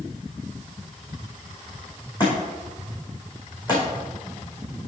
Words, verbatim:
(no speech)